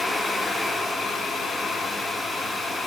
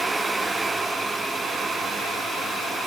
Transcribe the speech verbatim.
(no speech)